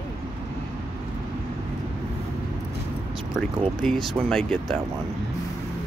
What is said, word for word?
It's a pretty cool piece. We may get that one.